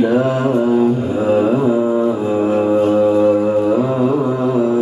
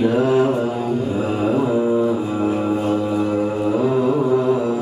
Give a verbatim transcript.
لا